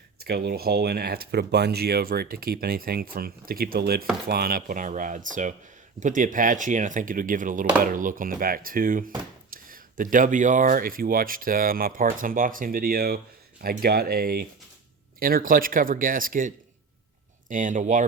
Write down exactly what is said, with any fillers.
It's got a little hole in it. I have to put a bungee over it to keep anything from, to keep the lid from flying up when I ride. So I put the Apache in. I think it'll give it a little better look on the back too. The W R, if you watched uh, my parts unboxing video, I got a inner clutch cover gasket and a water